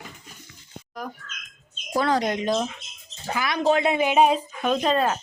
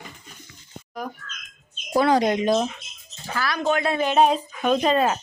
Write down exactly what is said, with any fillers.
कोण ओरडलं? हा गोल्डन वेडा आहेस, हळू जरा.